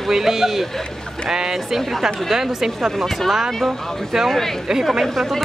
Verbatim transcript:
Ele é, sempre está ajudando, sempre está do nosso lado, então eu recomendo para todo mundo.